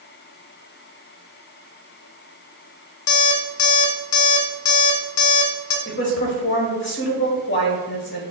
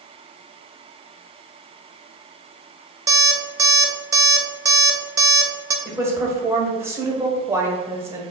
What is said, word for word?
It was performed with suitable quietness and